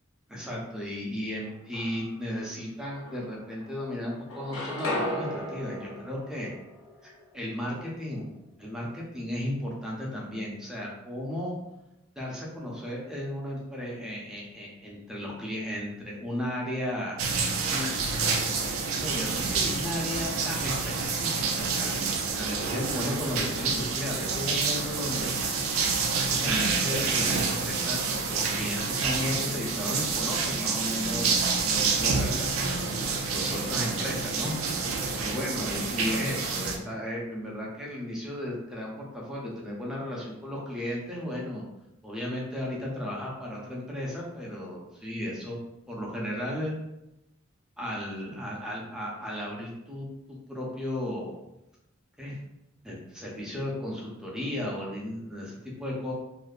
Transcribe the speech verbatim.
Exacto, y, y, em- y necesitan de repente dominar un poco zonas un poco administrativas. Yo creo que el marketing, el marketing es importante también. O sea, cómo darse a conocer en una empre- eh, eh, eh, entre los cli- entre un área, oye, un área tan específica, tan, tan, por ejemplo, con los sectores industriales. Es un mundo donde básicamente las empresas, los clientes son muy especializados y conocen más o menos la- los puertos de empresas, ¿no? Y bueno, y, y es eso, esa, eh, en verdad que el inicio de crear un portafolio, tener buena relación con los clientes, bueno, obviamente ahorita trabajas para otra empresa, pero sí, eso por lo general al, al, al, a- al abrir tu, tu propio ¿qué? Eh, servicio de consultoría o en ese tipo de cosas